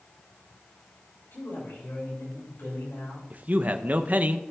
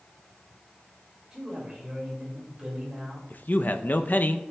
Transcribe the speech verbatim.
If you have no penny,